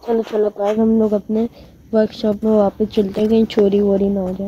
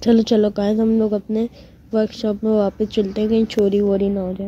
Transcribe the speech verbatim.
चलो चलो गाइस हम लोग अपने वर्कशॉप में वापस चलते हैं, कहीं चोरी वोरी ना हो जाए।